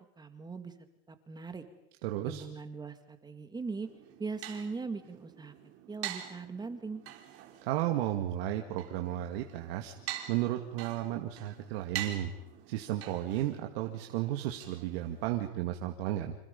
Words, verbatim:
kamu bisa tetap menarik. Terus? Gabungan dua strategi ini biasanya bikin usaha kecil lebih tahan banting. Kalau mau mulai program loyalitas, menurut pengalaman usaha kecil lain nih, sistem poin atau diskon khusus lebih gampang diterima sama pelanggan.